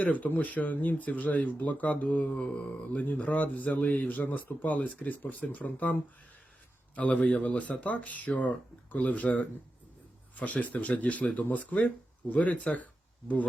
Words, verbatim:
Тому що німці вже і в блокаду Ленінград взяли, і вже наступали скрізь по всім фронтам. Але виявилося так, що коли вже фашисти вже дійшли до Москви, у Вирицях був